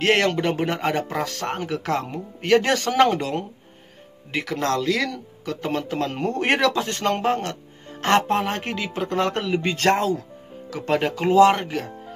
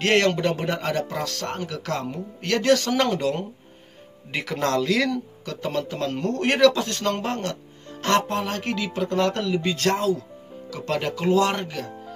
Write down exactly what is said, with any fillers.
dia yang benar-benar ada perasaan ke kamu, ya dia senang dong dikenalin ke teman-temanmu, ya dia pasti senang banget. Apalagi diperkenalkan lebih jauh kepada keluarga.